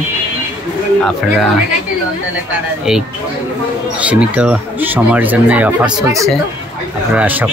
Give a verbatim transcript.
আপনারা এই সীমিত সময়ের জন্য অফার চলছে, আপনারা